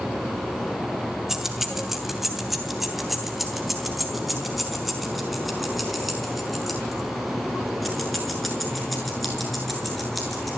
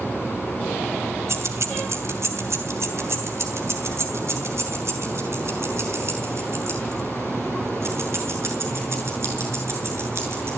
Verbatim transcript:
(no speech)